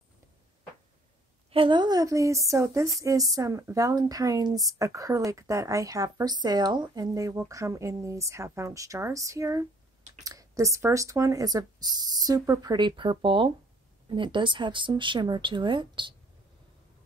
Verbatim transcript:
Hello lovelies, so this is some Valentine's acrylic that I have for sale, and they will come in these half ounce jars here. This first one is a super pretty purple, and it does have some shimmer to it.